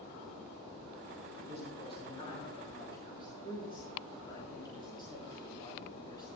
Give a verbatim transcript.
This is the first time I have a podcast.